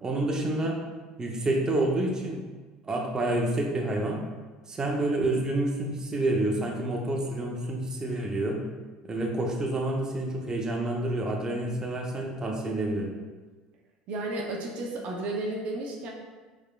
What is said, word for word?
Onun dışında yüksekte olduğu için at bayağı yüksek bir hayvan. Sen böyle özgürmüşsün hissi veriyor. Sanki motor sürüyormuşsun hissi veriyor. E, Ve koştuğu zaman da seni çok heyecanlandırıyor. Adrenalin seversen tavsiye edebilirim. Yani açıkçası adrenalin demişken